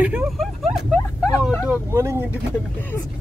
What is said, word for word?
Oh dog, morning independence.